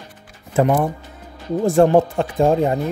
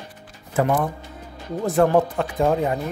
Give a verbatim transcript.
تمام. وإذا مط أكتر يعني